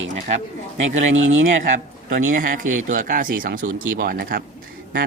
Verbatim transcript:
นะครับในกรณีนี้เนี่ยครับตัวนี้นะฮะคือตัวเก้าสี่สองศูนย์คีย์บอร์ดนะครับหน้า